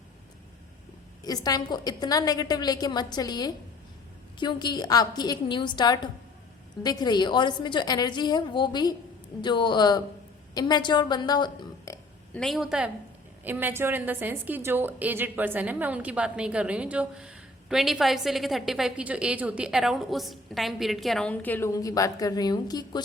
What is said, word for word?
इस टाइम को इतना नेगेटिव लेके मत चलिए, क्योंकि आपकी एक न्यू स्टार्ट दिख रही है और इसमें जो एनर्जी है वो भी जो इमेच्योर बंदा नहीं होता है, इमेच्योर इन द सेंस कि जो एजेड पर्सन है, मैं उनकी बात नहीं कर रही हूँ, जो पच्चीस से लेकर पैंतीस की जो एज होती है अराउंड उस टाइम पीरियड के अराउंड के लोगों की बात कर रही हूँ कि कुछ